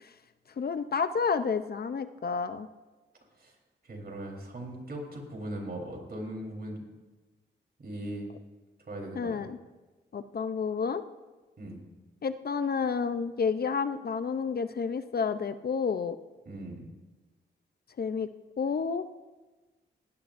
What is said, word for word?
둘은 따져야 되지 않을까? 오케이, 그러면 성격적 부분은 뭐 어떤 부분이 좋아야 되는 거야? 응. 어떤 부분? 음, 일단은 얘기한, 나누는 게 재밌어야 되고, 음, 재밌고,